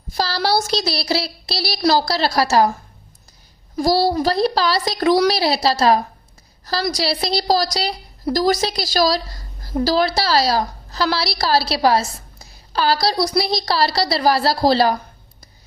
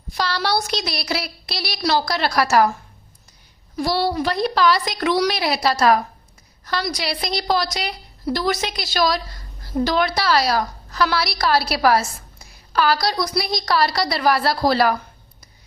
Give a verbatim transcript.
Farm house की देखरेख के लिए एक नौकर रखा था। वो वही पास एक रूम में रहता था। हम जैसे ही पहुंचे, दूर से किशोर दौड़ता आया हमारी कार के पास। आकर उसने ही कार का दरवाज़ा खोला।